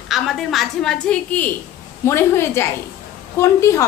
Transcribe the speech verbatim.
আমাদের মাঝে মাঝে কি মনে হয়ে যায় কোনটি হবে।